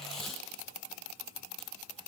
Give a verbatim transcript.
(no speech)